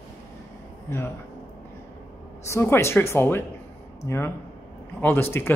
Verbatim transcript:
Yeah, so quite straightforward. Yeah, all the stickers